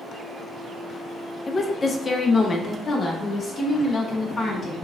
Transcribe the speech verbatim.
It was at this very moment that Philip, who was skimming the milk in the farm, to